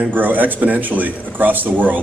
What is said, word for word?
and grow exponentially across the world.